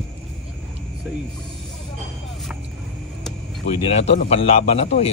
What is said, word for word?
Pwede na to, napanlaban na to eh.